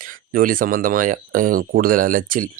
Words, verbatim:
ജോലി സംബന്ധമായ കൂടുതൽ അലച്ചിൽ